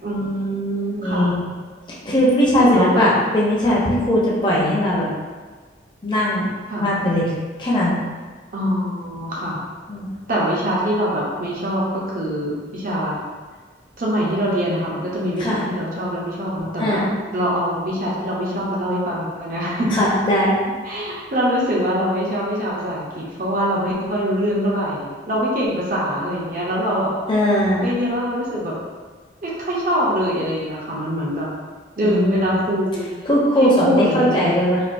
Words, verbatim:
อืมค่ะคือวิชาศิลปะเป็นวิชาที่ครูจะปล่อยให้เราแบบนั่งค่ะวาดไปเลยแค่นั้นอ๋อค่ะอืมแต่วิชาที่เราแบบไม่ชอบก็คือวิชาสมัยที่เราเรียนนะคะมันก็จะมีวิชาที่ค่ะเราชอบและไม่ชอบเนอะแต่ว่าอ่าเราเอาวิชาที่เราไม่ชอบมาเล่าให้ฟังดีกว่านะ ค่ะได้ เรารู้สึกว่าเราไม่ชอบวิชาภาษาอังกฤษเพราะว่าเราไม่ค่อยรู้เรื่องเท่าไหร่เราไม่เก่งภาษาอะไรอย่างเงี้ยแล้วเราแบบเไปออเรียนแล้วเรารู้สึกแบบไม่ค่อยชอบเลยอะไรอย่างเงี้ยค่ะมันเหมือนแบบเดิอืมนเวลาครูคือครูให้พูสอนเด็กเข้าใจด ด้วยปะ